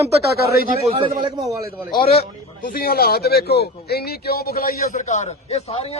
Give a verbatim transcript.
ਧੱਕਾ ਕਰ ਰਹੀ ਜੀ ਪੁਲਿਸ। ਔਰ ਤੁਸੀਂ ਹਾਲਾਤ ਵੇਖੋ, ਇੰਨੀ ਕਿਉਂ ਬੁਖਲਾਈ ਹੈ ਸਰਕਾਰ। ਇਹ ਸਾਰੀਆਂ